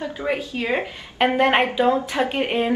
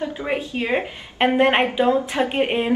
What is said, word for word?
tucked right here, and then I don't tuck it in